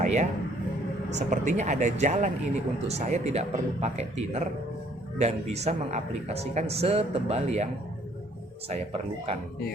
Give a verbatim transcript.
saya, sepertinya ada jalan ini untuk saya tidak perlu pakai thinner dan bisa mengaplikasikan setebal yang saya perlukan.